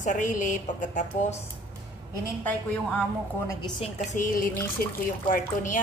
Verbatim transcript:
sarili. Pagkatapos, hinintay ko yung amo ko, nagising kasi linisin ko yung kwarto niya.